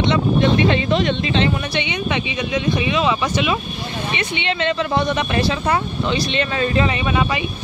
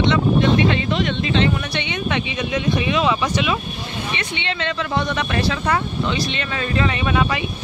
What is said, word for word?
मतलब जल्दी खरीदो, जल्दी टाइम होना चाहिए ताकि जल्दी जल्दी खरीदो वापस चलो। इसलिए मेरे पर बहुत ज़्यादा प्रेशर था, तो इसलिए मैं वीडियो नहीं बना पाई।